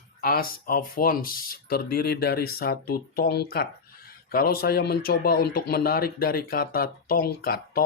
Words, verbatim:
As of Wands terdiri dari satu tongkat. Kalau saya mencoba untuk menarik dari kata tongkat,